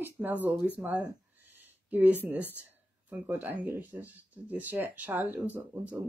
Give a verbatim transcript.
nicht mehr so, wie es mal gewesen ist, von Gott eingerichtet. Das schadet unser, unserem